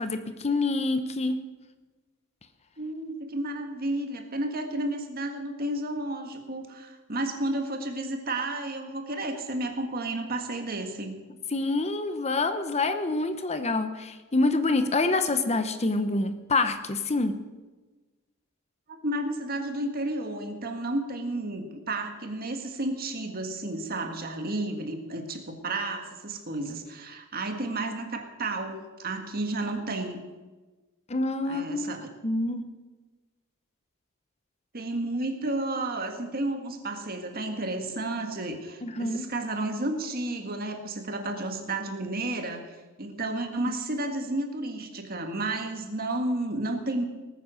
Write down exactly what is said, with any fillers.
fazer piquenique. Isso, que maravilha. Pena que aqui na minha cidade não tem zoológico, mas quando eu for te visitar, eu vou querer que você me acompanhe num passeio desse. Sim, vamos, lá é muito legal e muito bonito. Aí na sua cidade tem algum parque assim? Mas na cidade do interior, então não tem parque nesse sentido, assim, sabe, de ar livre, é, tipo praça, essas coisas. Aí tem mais na capital, aqui já não tem. Ah, É, essa, sim. tem muito, assim, tem alguns passeios até interessantes, desses Uhum. casarões antigos, né, por se tratar de uma cidade mineira, então é uma cidadezinha turística, mas não, não tem